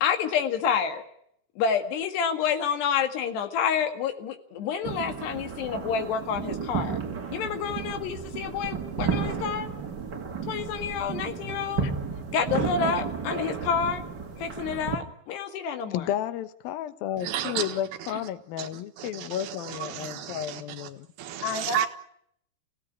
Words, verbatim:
I can change a tire, but these young boys don't know how to change no tire. When the last time you seen a boy work on his car? You remember growing up, we used to see a boy working on his car? twenty-some-year-old, nineteen-year-old, got the hood up under his car, fixing it up. We don't see that no more. God, his cars are too electronic now. You can't work on your own car no more. I